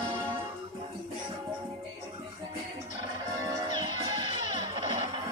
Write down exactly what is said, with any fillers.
(no speech)